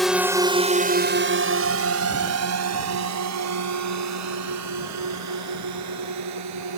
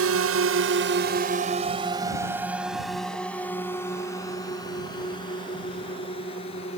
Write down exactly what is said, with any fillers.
(no speech)